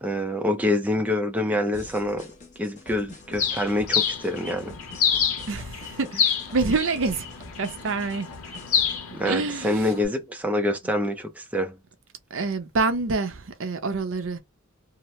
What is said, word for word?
Ee, o gezdiğim, gördüğüm yerleri sana gezip göz göstermeyi çok isterim yani. Benimle gezip göstermeyi. Evet, seninle gezip sana göstermeyi çok isterim. Ee, ben de e, oraları